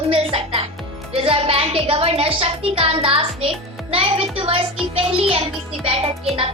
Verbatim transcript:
मिल सकता है। Reserve bank के गवर्नर शक्तिकांत दास ने नए वित्त वर्ष की पहली एमपीसी बैठक के